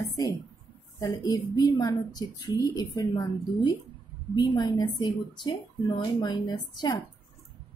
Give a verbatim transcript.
আছে তাহলে F B এর মান হচ্ছে থ্রি, এফ এর মান দুই, বি মাইনাস এ হচ্ছে নয় মাইনাস চার।